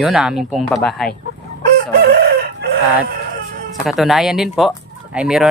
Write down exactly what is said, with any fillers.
Yun ang aming pong pabahay. So, at sa katunayan din po, ay meron